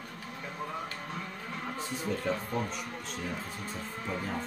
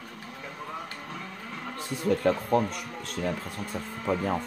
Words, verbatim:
Si ça doit être la croix, mais j'ai l'impression que ça fout pas bien en fait.